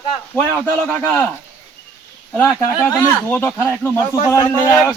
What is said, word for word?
કોઈ આવતા લો કાકા. અલા કાકા તમે જુઓ તો ખરા એટલું મરચું પલાળી લઈ આવ્યો